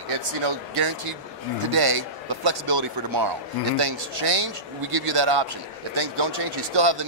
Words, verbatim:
It's, you know, guaranteed mm-hmm. today, the flexibility for tomorrow. Mm-hmm. If things change, we give you that option. If things don't change, you still have the